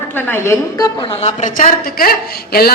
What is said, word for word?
நான் எங்க போனாலும் பிரச்சாரத்துக்கு எல்லா